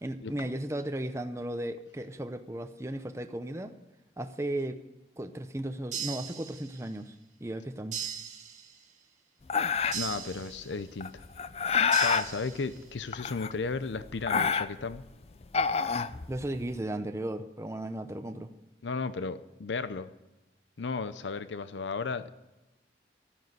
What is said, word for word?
En- Yo- mira, ya se está teorizando lo de que sobrepoblación y falta de comida hace cu- trescientos, o- no, hace cuatrocientos años. Y aquí estamos. No, pero es, es distinto. Pa, ¿sabés qué, qué suceso me gustaría ver? Las pirámides, ya que estamos. De eso dijiste del anterior, pero bueno, venga, te lo compro. No, no, pero verlo. No saber qué pasó. Ahora